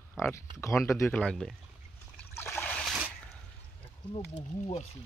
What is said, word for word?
আর ঘন্টা দুয়েক লাগবে, এখনো বহু আছে।